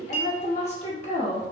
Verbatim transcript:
and let the mustard go.